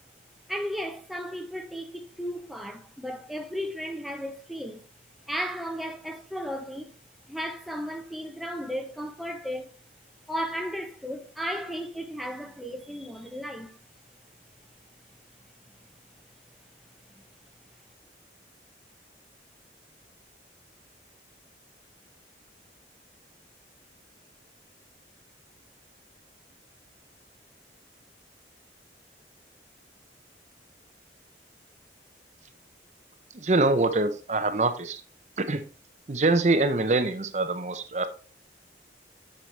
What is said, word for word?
And yes, some people take it too far, but every trend has extremes. As long as astrology helps someone feel grounded, comforted, or understood, I think it has a place in modern life. You know what else I have noticed? Gen Z and millennials are the most uh,